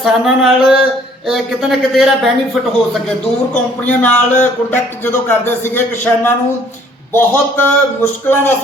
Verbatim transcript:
ਕਿਸਾਨਾਂ ਨਾਲ ਕਿਤੇ ਨਾ ਕਿਤੇ ਇਹਦਾ ਬੈਨੀਫਿਟ ਹੋ ਸਕੇ। ਦੂਰ ਕੰਪਨੀਆਂ ਨਾਲ ਕੰਟੈਕਟ ਜਦੋਂ ਕਰਦੇ ਸੀਗੇ ਕਿਸਾਨਾਂ ਨੂੰ ਬਹੁਤ ਮੁਸ਼ਕਲਾਂ ਦਾ